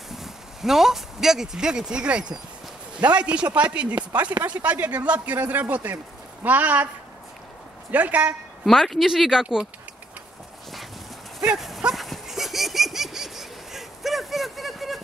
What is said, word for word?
Ну, бегайте, бегайте, играйте. Давайте еще по аппендиксу. Пошли, пошли, побегаем, лапки разработаем. Марк! Лёлька! Марк, не жри Гаку. Вперед! Вперед, вперед, вперед, вперед!